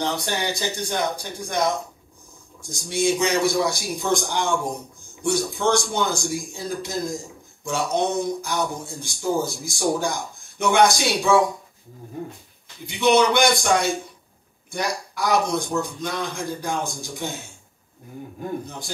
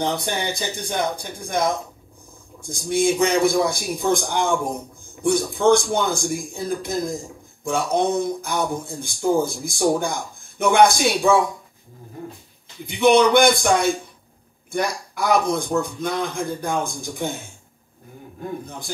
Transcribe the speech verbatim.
You know what I'm saying? Check this out. Check this out. This is me and Grand Wizard Rashid first album. We was the first ones to be independent with our own album in the stores, and we sold out. No, Rashid, bro. Mm-hmm. If you go on the website, that album is worth nine hundred dollars in Japan. Mm-hmm. You know what I'm saying?